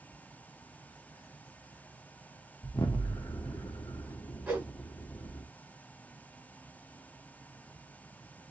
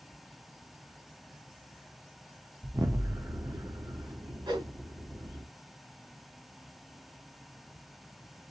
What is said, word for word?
(no speech)